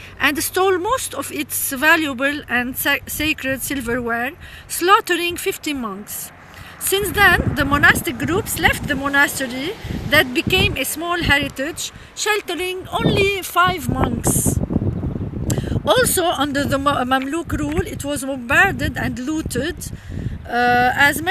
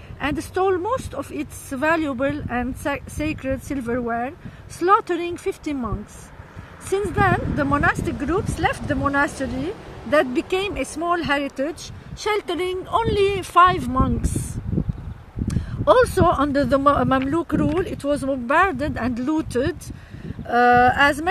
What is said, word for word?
and stole most of its valuable and sacred silverware, slaughtering fifty monks. Since then, the monastic groups left the monastery that became a small heritage, sheltering only five monks. Also, under the Mamluk rule, it was bombarded and looted, uh, as